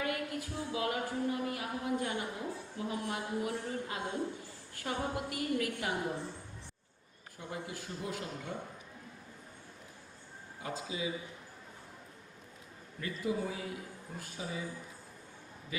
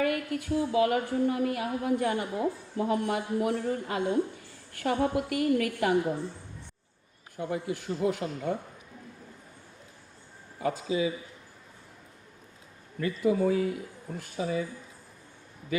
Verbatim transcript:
কিছু বলার জন্য আমি আহ্বান জানাবো মোহাম্মদ মনিরুল আলম, সভাপতি নৃত্যাঙ্গন। সবাইকে শুভ সন্ধ্যা। আজকের নৃত্যময়ী অনুষ্ঠানের